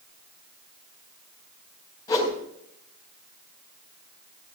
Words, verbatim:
(no speech)